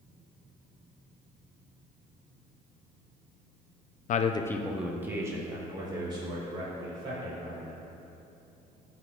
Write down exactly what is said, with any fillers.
Neither the people who engage in them, nor those who are directly affected by them.